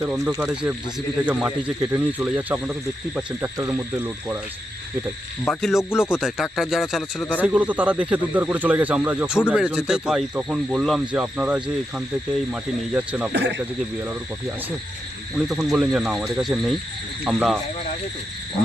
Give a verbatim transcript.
অন্ধকারে যে জিসিপি থেকে মাটি যে কেটে নিয়ে চলে যাচ্ছে আপনারা তো দেখতেই পাচ্ছেন ট্র্যাক্টরের মধ্যে লোড করা আছে এটাই। বাকি লোকগুলো কোথায়? ট্রাক্টর যারা চালাচ্ছিল তারা? সেগুলো তো তারা দেখে উদ্ধার করে চলে গেছে। আমরা যখন একজনকে পাই তখন বললাম যে আপনারা যে এখান থেকে এই মাটি নিয়ে যাচ্ছেন আপনাদের কাছে কি বিএলআরওর কপি আছে? উনি তখন বললেন যে না আমাদের কাছে নেই, আমরা